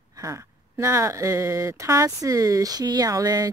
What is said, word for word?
哈，那呃，它是需要呢